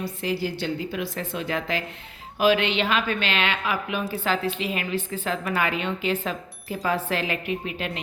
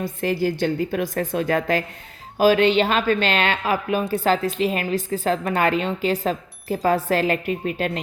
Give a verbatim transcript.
उससे ये जल्दी प्रोसेस हो जाता है। और यहाँ पे मैं आप लोगों के साथ इसलिए हैंड विस्क के साथ बना रही हूँ कि सबके पास इलेक्ट्रिक बीटर नहीं